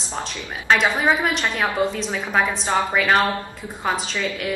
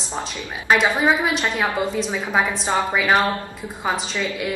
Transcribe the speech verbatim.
spot treatment. I definitely recommend checking out both of these when they come back in stock. Right now, Kuka Concentrate is